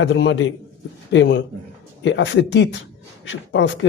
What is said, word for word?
à Dramadé P M E. Et à ce titre, je pense que